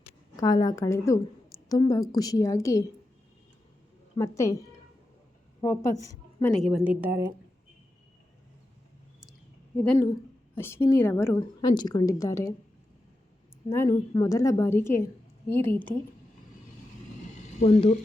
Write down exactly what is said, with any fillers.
ಕಾಲ ಕಳೆದು ತುಂಬ ಖುಷಿಯಾಗಿ ಮತ್ತೆ ವಾಪಸ್ ಮನೆಗೆ ಬಂದಿದ್ದಾರೆ. ಇದನ್ನು ಅಶ್ವಿನಿರವರು ಹಂಚಿಕೊಂಡಿದ್ದಾರೆ. ನಾನು ಮೊದಲ ಬಾರಿಗೆ ಈ ರೀತಿ ಒಂದು